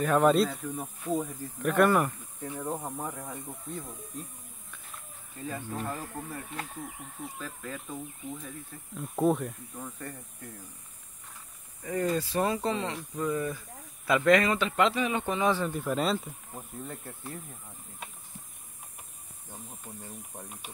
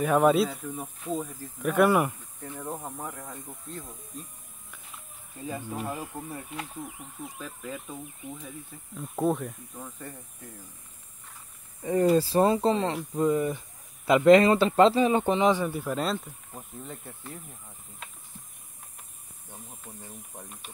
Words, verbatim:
Deja varita. Hace unos pujes, dice, ¿crees que no? Tiene dos amarres, algo fijo, ¿sí? Que le ha antojado comer un, un su pepeto, un cuje, dice. Un cuje. Entonces, este... Eh, son como, pues, pues, tal vez en otras partes los conocen diferentes. Posible que sí, fíjate. Vamos a poner un palito